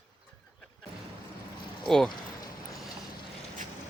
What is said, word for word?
О!